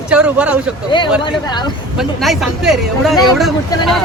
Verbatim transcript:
त्याच्यावर उभा राहू शकतो पण नाही सांगतोय रे एवढं एवढं